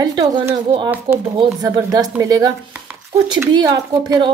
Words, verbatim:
Melt होगा ना वो आपको बहुत ज़बरदस्त मिलेगा। कुछ भी आपको फिर